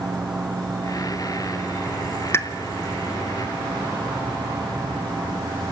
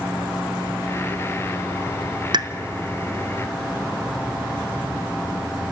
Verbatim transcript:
(no speech)